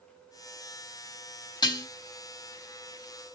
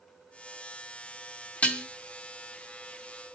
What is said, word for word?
(no speech)